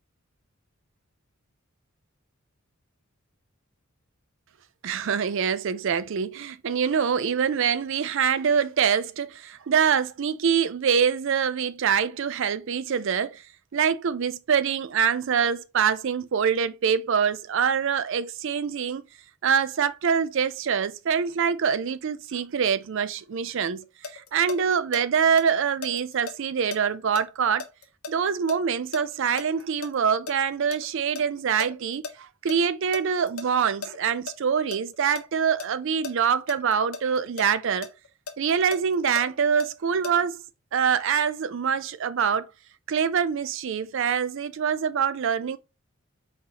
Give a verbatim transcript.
Yes, exactly. And you know, even when we had a test, the sneaky ways uh, we tried to help each other, like whispering answers, passing folded papers, or uh, exchanging uh, subtle gestures, felt like a little secret mush- missions. And uh, whether uh, we succeeded or got caught, those moments of silent teamwork and uh, shared anxiety created uh, bonds and stories that uh, we laughed about uh, later, realizing that uh, school was uh, as much about clever mischief as it was about learning